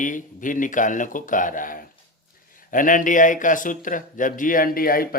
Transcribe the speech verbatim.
भी निकालने को कह रहा है। एन एन डी आई का सूत्र, जब जी एन डी आई